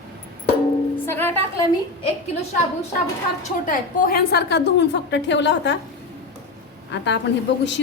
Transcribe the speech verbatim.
सगळा टाकला मी. एक किलो शाबू. शाबू फार छोटा आहे, पोह्यांसारखा धुवून फक्त ठेवला होता. आता आपण हे बघू.